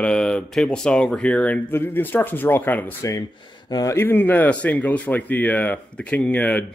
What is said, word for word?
a table saw over here, and the, the instructions are all kind of the same. Uh, even the uh, same goes for like the uh, the King uh,